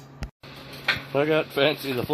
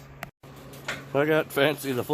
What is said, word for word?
I got fancy the